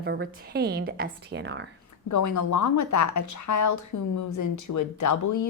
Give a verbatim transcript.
of a retained S T N R. Going along with that, a child who moves into a W